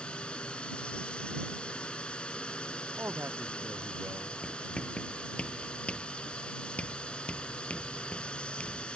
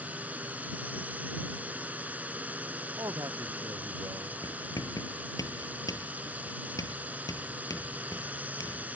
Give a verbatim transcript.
Oh, that is very well.